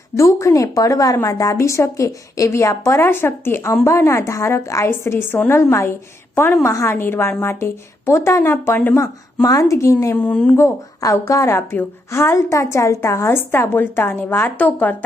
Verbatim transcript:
દુઃખને પળવારમાં દાબી શકે એવી આ પરાશક્તિ અંબાના ધારક આઈ શ્રી સોનલમાએ પણ મહાનિર્વાણ માટે પોતાના પંડમાં માંદગીને મૂંગો આવકાર આપ્યો. હાલતા ચાલતા, હસતા બોલતા અને વાતો કરતા